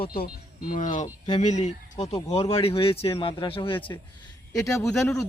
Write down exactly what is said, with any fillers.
কত ফ্যামিলি, কত ঘর বাড়ি হয়েছে, মাদ্রাসা হয়েছে, এটা বোঝানোর